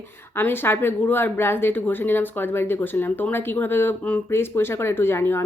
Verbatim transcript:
আমি সার্ফের গুঁড়ো আর ব্রাশ দিয়ে একটু ঘষে নিলাম, স্কচ ব্রাইট দিয়ে ঘষে নিলাম। তোমরা কীভাবে ফ্রিজ পরিষ্কার করে একটু জানিও।